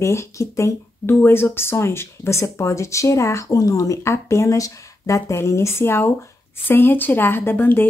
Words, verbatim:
ver que tem duas opções. Você pode tirar o nome apenas da tela inicial, sem retirar da bandeja